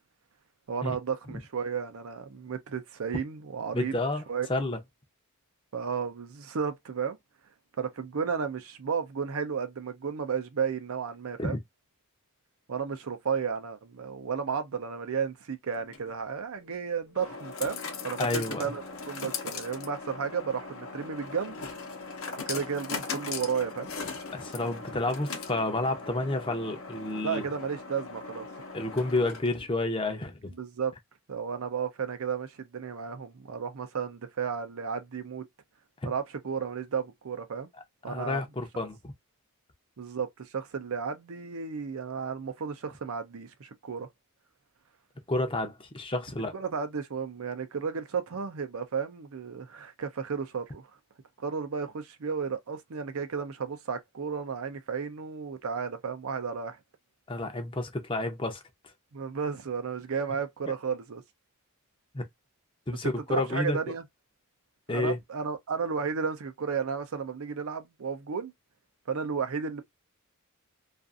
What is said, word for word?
وانا مم. ضخم شوية، يعني انا متر تسعين انت وعريض اه شوية. سله. فاه بالظبط فاهم. فانا في الجون انا مش بقف جون حلو قد ما الجون ما بقاش باين نوعا ما فاهم. وانا مش رفيع انا ولا معضل، انا مليان سيكة يعني كده، جاي ضخم فاهم. فانا بحب ايوه. فعلا الجون بس يعني يوم ما يحصل حاجة بروح مترمي بالجنب، وكده كده الجون كله ورايا فاهم. بس لو بتلعبوا في ملعب تمانية لا كده فالجون ماليش لازمة خلاص. بيبقى كبير شويه، ايوه. بالظبط. لو انا بقف هنا كده ماشي الدنيا معاهم، اروح مثلا دفاع اللي يعدي يموت. ملعبش كورة، ماليش دعوة بالكورة فاهم. انا رايح انا فور فن. شخص. بالظبط الشخص اللي يعدي. يعني المفروض الشخص ما يعديش مش الكورة. الكرة تعدي، الشخص لا. الكورة تعدي مش مهم، يعني الراجل شاطها يبقى فاهم. كفى خيره شره. قرر بقى يخش بيها ويرقصني، انا كده كده مش هبص على الكورة، انا عيني في عينه وتعالى فاهم، واحد على واحد. أنا لعيب باسكت، لعيب باسكت. بس انا مش جاي معايا بكورة خالص بس. بس تمسك انت الكرة بتلعبش حاجة بإيدك. تانية؟ انا ايه. انا انا الوحيد اللي امسك الكرة، يعني انا مثلا لما بنيجي نلعب واقف جون، فانا الوحيد اللي